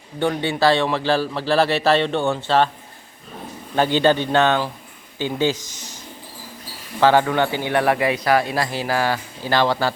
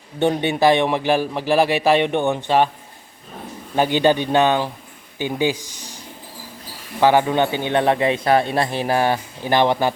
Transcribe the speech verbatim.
doon din tayo maglal maglalagay tayo doon sa nag-edad din ng ten days para doon natin ilalagay sa inahin na inawat natin.